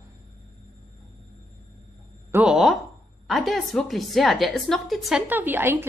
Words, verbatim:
Ja, ah, der ist wirklich sehr, der ist noch dezenter wie eigentlich